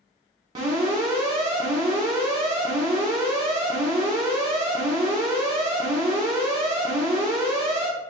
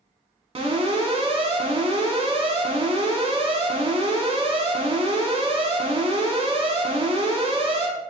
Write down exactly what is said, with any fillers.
(no speech)